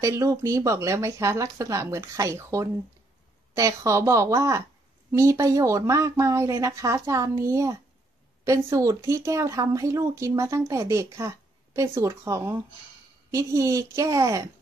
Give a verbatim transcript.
เป็นรูปนี้บอกแล้วไหมคะลักษณะเหมือนไข่คนแต่ขอบอกว่ามีประโยชน์มากมายเลยนะคะจานนี้เป็นสูตรที่แก้วทำให้ลูกกินมาตั้งแต่เด็กค่ะเป็นสูตรของวิธีแก้